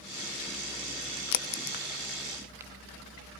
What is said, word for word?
(no speech)